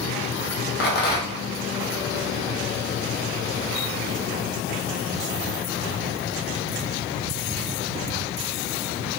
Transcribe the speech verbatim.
(no speech)